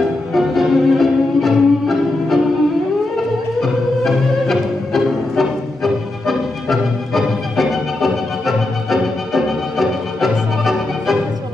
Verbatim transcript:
(no speech)